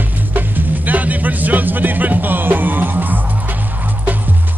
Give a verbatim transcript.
There are different strokes for different folks.